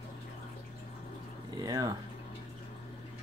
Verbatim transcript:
Yeah.